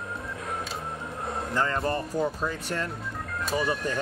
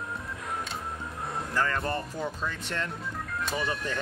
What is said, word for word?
Now we have all four crates in. Close up the head.